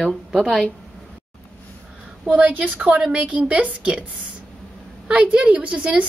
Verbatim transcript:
Bye-bye. Well, I just caught him making biscuits. I did. He was just in his